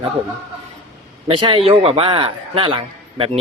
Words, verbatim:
ครับผมไม่ใช่โยกแบบว่าหน้าหลังแบบนี้